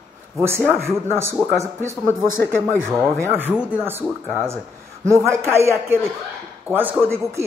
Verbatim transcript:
Você ajude na sua casa, principalmente você que é mais jovem, ajude na sua casa. Não vai cair aquele, quase que eu digo que